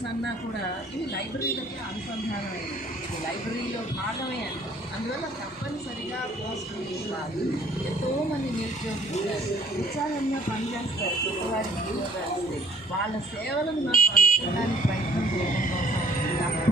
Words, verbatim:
అన్నా కూడా ఇవి లైబ్రరీలకి అనుసంధానమైనవి, లైబ్రరీలో భాగమే అండి. అందువల్ల తప్పనిసరిగా పోస్టులు ఇవ్వాలి. ఎంతోమంది నిరుద్యోగులు ఉత్సాహంగా పనిచేస్తారు, వారికి వాళ్ళ సేవలను మనం అందుకోవడానికి ప్రయత్నం చేయడం కోసం